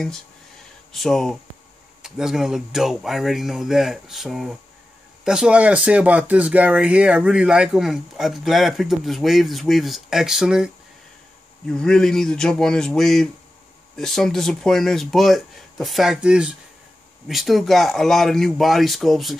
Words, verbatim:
So that's gonna look dope. I already know that. So that's all I gotta say about this guy right here. I really like him. I'm, I'm glad I picked up this wave. This wave is excellent. You really need to jump on this wave. There's some disappointments, but the fact is, we still got a lot of new body sculpts,